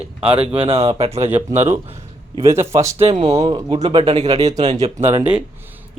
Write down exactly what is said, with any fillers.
ఆరోగ్యమైన పెట్టలుగా చెప్తున్నారు. ఇవైతే ఫస్ట్ టైం గుడ్లు పెట్టడానికి రెడీ అవుతున్నాయని చెప్తున్నారండి.